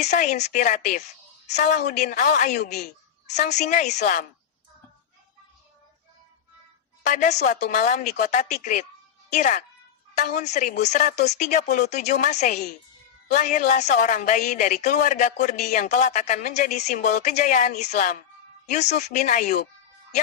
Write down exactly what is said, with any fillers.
Kisah inspiratif Salahuddin Al-Ayyubi, sang singa Islam. Pada suatu malam di kota Tikrit, Irak, tahun seribu seratus tiga puluh tujuh Masehi, lahirlah seorang bayi dari keluarga Kurdi yang kelak akan menjadi simbol kejayaan Islam, Yusuf bin Ayyub.